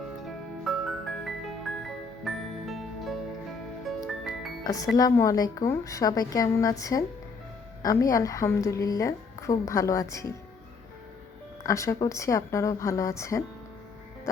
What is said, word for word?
আসসালামু আলাইকুম, সবাই কেমন আছেন? আমি আলহামদুলিল্লাহ খুব ভালো আছি। আশা করছি আপনারাও ভালো আছেন।